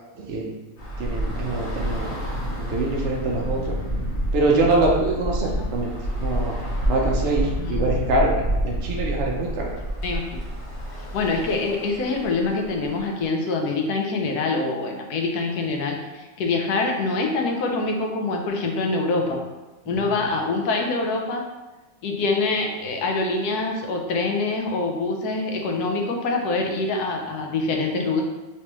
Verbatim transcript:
que tienen en la, en que bien diferente a las otras. Pero yo no la pude conocer, realmente. No, no alcancé a ir. Y es caro. En Chile viajar es muy caro. Sí. Bueno, es que ese es el problema que tenemos aquí en Sudamérica en general, o en América en general, que viajar no es tan económico como es, por ejemplo, en Europa. Uno va a un país de Europa y tiene aerolíneas o trenes o buses económicos para poder ir a, a diferentes lugares.